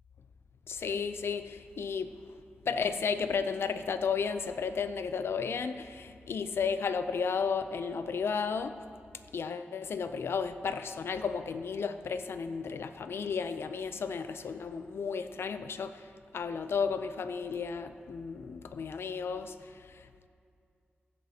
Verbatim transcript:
Sí, sí, y pre- si hay que pretender que está todo bien, se pretende que está todo bien y se deja lo privado en lo privado y a veces lo privado es personal, como que ni lo expresan entre la familia y a mí eso me resulta como muy extraño, pues yo hablo todo con mi familia, mm, con mis amigos